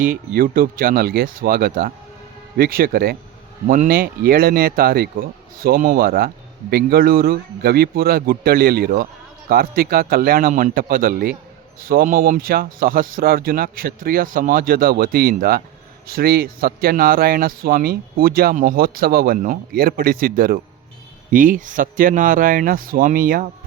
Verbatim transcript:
ಈ ಯೂಟ್ಯೂಬ್ ಚಾನಲ್ಗೆ ಸ್ವಾಗತ. ವೀಕ್ಷಕರೇ, ಮೊನ್ನೆ ಏಳನೇ ತಾರೀಕು ಸೋಮವಾರ ಬೆಂಗಳೂರು ಗವಿಪುರ ಗುಟ್ಟಳ್ಳಿಯಲ್ಲಿರೋ ಕಾರ್ತಿಕ ಕಲ್ಯಾಣ ಮಂಟಪದಲ್ಲಿ ಸೋಮವಂಶ ಸಹಸ್ರಾರ್ಜುನ ಕ್ಷತ್ರಿಯ ಸಮಾಜದ ವತಿಯಿಂದ ಶ್ರೀ ಸತ್ಯನಾರಾಯಣ ಸ್ವಾಮಿ ಪೂಜಾ ಮಹೋತ್ಸವವನ್ನು ಏರ್ಪಡಿಸಿದ್ದರು. ಈ ಸತ್ಯನಾರಾಯಣ ಸ್ವಾಮಿಯ